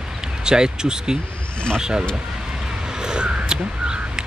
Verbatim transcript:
चाय चुस्की माशाल्लाह।